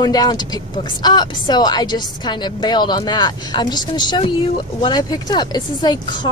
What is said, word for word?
going down to pick books up, so I just kind of bailed on that. I'm just going to show you what I picked up. This is a car